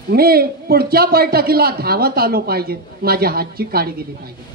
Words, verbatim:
मी पुढच्या बैठकीला धावत आलो पाहिजे, माझ्या हातची काळी गेली पाहिजे.